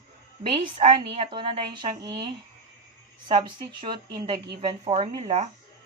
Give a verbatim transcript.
Base ani, ato na dahil siyang i-substitute in the given formula.